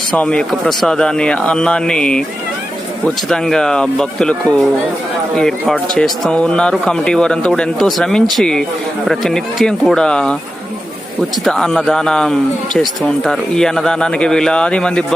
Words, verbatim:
స్వామి యొక్క ప్రసాదాన్ని, అన్నాన్ని ఉచితంగా భక్తులకు ఏర్పాటు చేస్తూ ఉన్నారు. కమిటీ వారంతా కూడా ఎంతో శ్రమించి ప్రతినిత్యం కూడా ఉచిత అన్నదానం చేస్తూ ఉంటారు. ఈ అన్నదానానికి వేలాది మంది